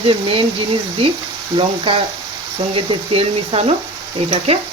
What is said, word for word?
যে মেন জিনিস দিই লঙ্কা সঙ্গেতে তেল মিশানো, এটাকে